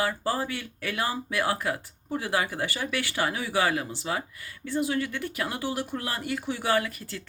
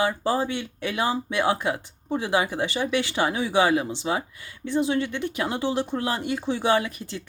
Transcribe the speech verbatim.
Babil, Elam ve Akkad. Burada da arkadaşlar beş tane uygarlığımız var. Biz az önce dedik ki Anadolu'da kurulan ilk uygarlık Hititler.